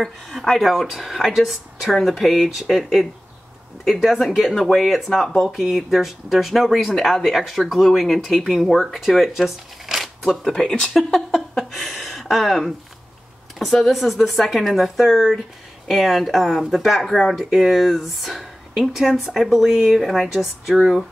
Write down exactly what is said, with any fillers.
I don't. I just turn the page. It, it it doesn't get in the way. It's not bulky. There's there's no reason to add the extra gluing and taping work to it. Just flip the page. um, so this is the second and the third, and um, the background is Inktense, I believe, and I just drew